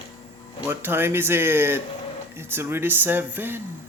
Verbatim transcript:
What time is it? It's already seven.